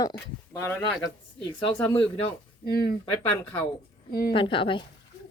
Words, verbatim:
บาละน้อยกับอีกสองสามมือพี่น้องไปปั่นเข่าปั่นเข่าไป